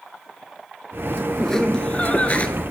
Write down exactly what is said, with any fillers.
(no speech)